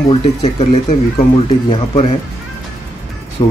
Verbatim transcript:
Voltage check कर लेते हैं। वीकॉम वोल्टेज यहाँ पर है।